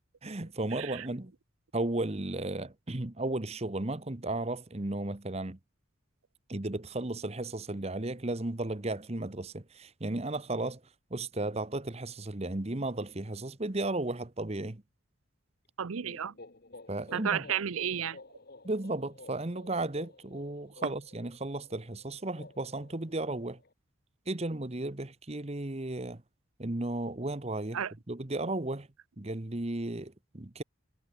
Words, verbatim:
فمرة أنا أول أول الشغل ما كنت أعرف إنه مثلا إذا بتخلص الحصص اللي عليك لازم تضلك قاعد في المدرسة. يعني أنا خلاص أستاذ، أعطيت الحصص اللي عندي، ما ضل في حصص، بدي أروح الطبيعي. طبيعي اه. هتقعد فإنه تعمل ايه يعني؟ بالضبط، فإنه قعدت وخلص، يعني خلصت الحصص، رحت بصمت وبدي أروح. إجا المدير بيحكي لي إنه وين رايح؟ قلت له بدي أروح. قال لي